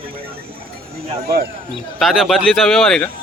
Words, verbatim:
तात्या बदलीचा व्यवहार आहे का?